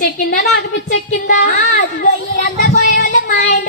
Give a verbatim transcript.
చెక్కిందా నాకు పిచ్చెక్కిందా? అంతా పోయే వాళ్ళ మా ఇంటి